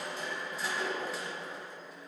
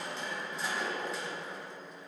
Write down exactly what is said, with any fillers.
(no speech)